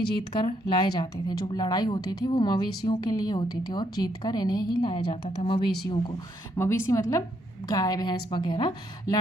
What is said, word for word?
जीत कर लाए जाते थे। जो लड़ाई होती थी वो मवेशियों के लिए होती थी और जीत कर इन्हें ही लाया जाता था, मवेशियों को। मवेशी मतलब गाय भैंस वगैरह।